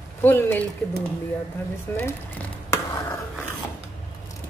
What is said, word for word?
full milk दूध लिया था जिसमें